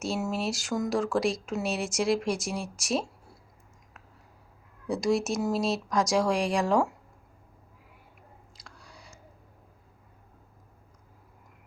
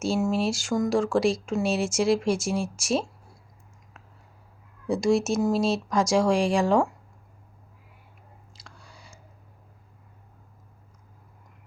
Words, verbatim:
তিন মিনিট সুন্দর করে একটু নেড়েচেড়ে ভেজে নিচ্ছি। তো দুই তিন মিনিট ভাজা হয়ে গেল।